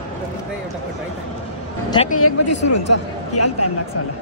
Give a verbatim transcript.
ठ्याक्कै एक बजी सुरु हुन्छ कि अलिक टाइम लाग्छ होला?